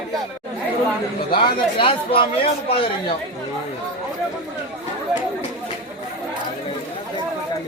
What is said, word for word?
இந்த டிரான்ஸ்ஃபார்மே வந்து பாக்குறீங்க.